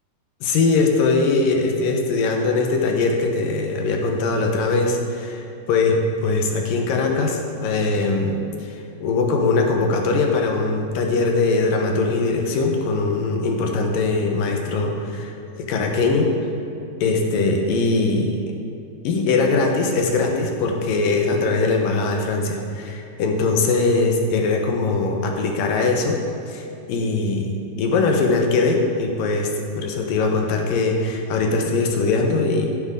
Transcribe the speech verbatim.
Sí, estoy, estoy estudiando en este taller que te había contado la otra vez. Pues, pues aquí en Caracas em, hubo como una convocatoria para un taller de dramaturgia y dirección con un importante maestro caraqueño. Este, y, y era gratis, es gratis porque es a través de la Embajada de Francia. Entonces era como aplicar a eso. Y, y bueno, al final quedé y pues por eso te iba a contar que ahorita estoy estudiando y